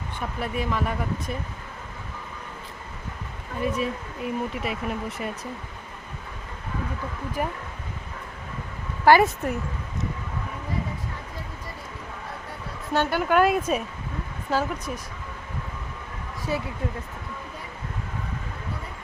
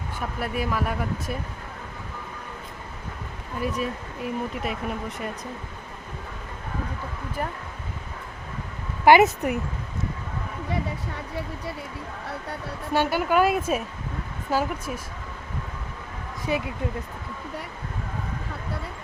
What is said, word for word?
শাপলা দিয়ে মালা গাচ্ছে। আর এই যে এই মূর্তিটা এখানে বসে আছে, এই যে তো পূজা। পারিস তুই? স্নান টান করা হয়ে গেছে? স্নান করছিস? সে কি তোর কাছ থেকে